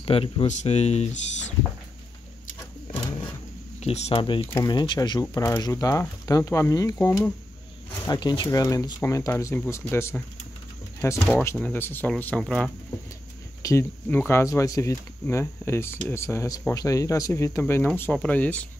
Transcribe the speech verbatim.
Espero que vocês é, que sabem aí comente para ajudar tanto a mim como a quem estiver lendo os comentários em busca dessa resposta, né, dessa solução, para que no caso vai servir, né, esse, essa resposta aí irá servir também não só para isso,